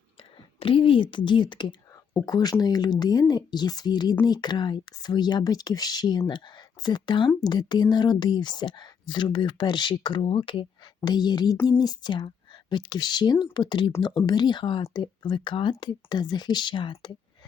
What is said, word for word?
Привіт, дітки! У кожної людини є свій рідний край, своя батьківщина. Це там, де ти народився, зробив перші кроки, де є рідні місця. Батьківщину потрібно оберігати, плекати та захищати.